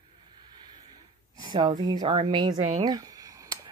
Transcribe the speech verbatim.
So these are amazing.